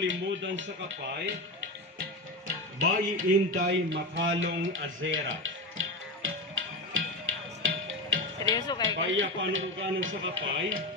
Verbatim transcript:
limudan sa kapay, bayi inday makalong azera. Seryoso kayo? Bayi panuganan sa kapay,